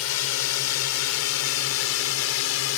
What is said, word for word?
(no speech)